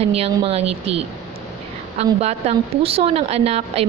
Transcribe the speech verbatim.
kanyang mga ngiti. Ang batang puso ng anak ay